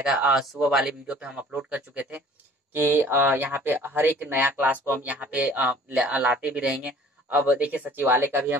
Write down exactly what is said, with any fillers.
सुबह वाले वीडियो पे हम अपलोड कर चुके थे कि यहाँ पे हर एक नया क्लास को हम यहाँ पे लाते भी रहेंगे। अब देखिए सचिवालय का भी हम